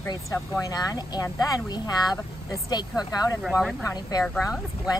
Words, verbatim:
Great stuff going on. And then we have the steak cookout at the Waterford County Fairgrounds